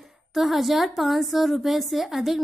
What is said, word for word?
तो हजार पाँच सौ रुपये से अधिक